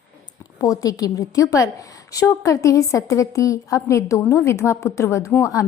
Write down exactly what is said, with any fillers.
पोते की मृत्यु पर शोक करती हुई सत्यवती अपने दोनों विधवा पुत्र वधुओं